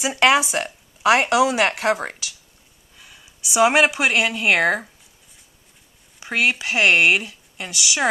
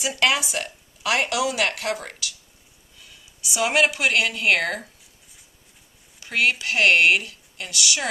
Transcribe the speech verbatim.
It's an asset. I own that coverage. So I'm going to put in here prepaid insurance.